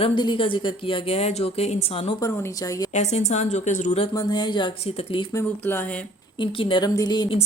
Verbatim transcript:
नरम दिली का जिक्र किया गया है जो कि इंसानों पर होनी चाहिए। ऐसे इंसान जो कि ज़रूरतमंद हैं या किसी तकलीफ़ में मुब्तला हैं, इनकी नरम दिली